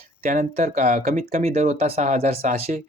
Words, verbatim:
त्यानंतर क कमीत कमी दर होता सहा हजार सहाशे